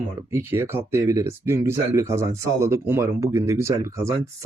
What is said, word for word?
Umarım ikiye katlayabiliriz. Dün güzel bir kazanç sağladık. Umarım bugün de güzel bir kazanç